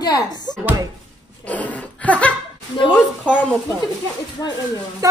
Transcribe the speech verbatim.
Yes. White. No. It was caramel cone. It's white and yellow.